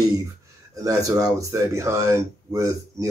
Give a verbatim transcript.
And that's what I would stay behind with Neil.